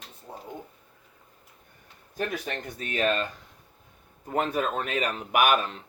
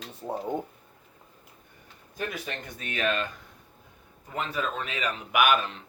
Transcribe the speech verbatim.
low. It's interesting because the uh, the ones that are ornate on the bottom